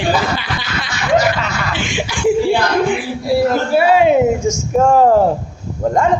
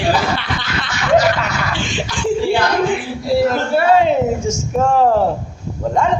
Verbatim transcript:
Ay, Diyos ko. Wala na